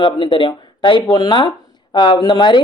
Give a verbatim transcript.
அப்படின்னு தெரியும். டைப் ஒன்னா இந்த மாதிரி